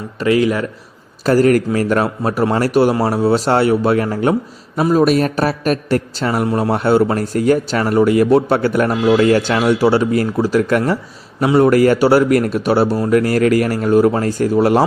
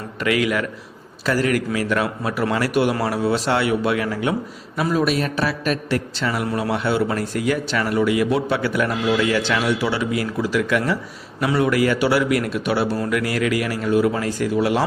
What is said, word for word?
Trailer, கதிரடிக்கும் இயந்திரம் மற்றும் அனைத்து விதமான விவசாய உபகரணங்களும் நம்மளுடைய டிராக்டர் டெக் சேனல் மூலமாக விற்பனை செய்ய சேனலுடைய போட் பக்கத்தில் நம்மளுடைய சேனல் தொடர்பு எண் கொடுத்துருக்காங்க. நம்மளுடைய தொடர்பு எண்ணுக்கு தொடர்பு கொண்டு நேரடியாக நீங்கள் விற்பனை செய்து கொள்ளலாம்.